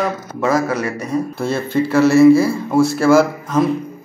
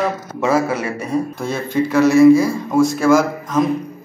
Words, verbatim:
बड़ा कर लेते हैं, तो ये फिट कर लेंगे। और उसके बाद हम